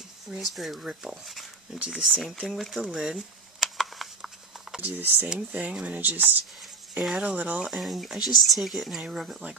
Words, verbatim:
Raspberry Ripple. I'm going to do the same thing with the lid. Do the same thing. I'm going to just add a little, and I just take it and I rub it like